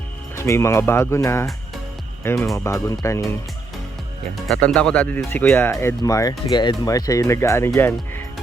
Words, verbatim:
May mga bago na. Ayun, may mga bagong tanim. Yan. Tatanda ko dati dito si Kuya Edmar. Si Kuya Edmar, siya yung nag-aano dyan.